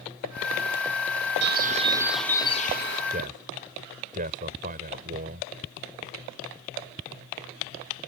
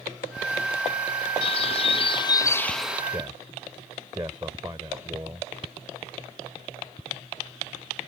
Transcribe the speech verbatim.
Death. Death up by that wall.